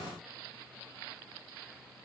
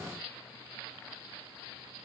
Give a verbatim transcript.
(no speech)